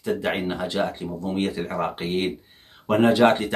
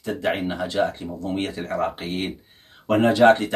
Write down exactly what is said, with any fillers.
تدعي أنها جاءت لمظلومية العراقيين وأنها جاءت